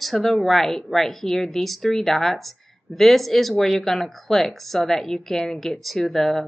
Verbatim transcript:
to the right, right here, these three dots, this is where you're going to click so that you can get to the